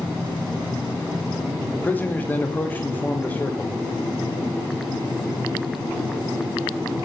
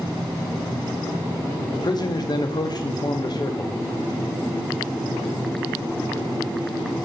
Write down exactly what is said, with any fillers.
The prisoners then approached and formed a circle.